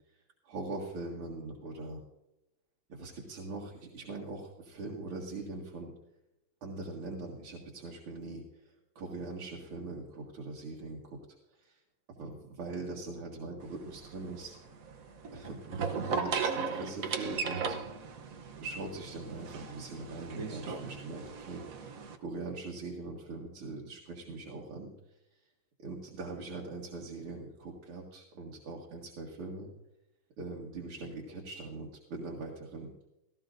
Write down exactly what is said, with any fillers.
Horrorfilmen oder ja, was gibt's denn noch? Ich, ich meine auch Filme oder Serien von anderen Ländern. Ich habe jetzt zum Beispiel nie koreanische Filme geguckt oder Serien geguckt. Aber weil das dann halt im Algorithmus drin ist, bekommt man das Interesse für und schaut sich dann einfach ein bisschen rein. Und dann schaut mich gemerkt, okay, koreanische Serien und Filme äh, sprechen mich auch an. Und da habe ich halt ein, zwei Serien geguckt gehabt und auch ein, zwei Filme, äh, die mich dann gecatcht haben und bin dann weiterhin